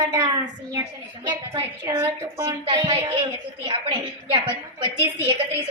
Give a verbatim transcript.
આપણે પચીસ થી એકત્રીસ